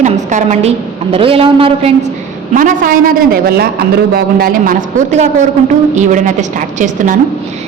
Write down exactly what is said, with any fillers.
నమస్కారం అండి. అందరూ ఎలా ఉన్నారు ఫ్రెండ్స్? మన సాయినాథుని దయ వల్ల అందరూ బాగుండాలని మనస్ఫూర్తిగా కోరుకుంటూ ఈ వీడియోనైతే స్టార్ట్ చేస్తున్నాను.